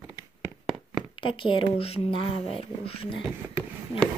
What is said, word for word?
Takie różnawe, różne. No.